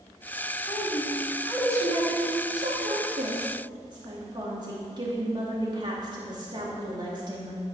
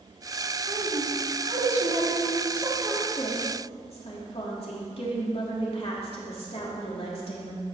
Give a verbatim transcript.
I wish you hadn't been so helpless, sighed Phronsie, giving motherly pats to the stout little legs Damon.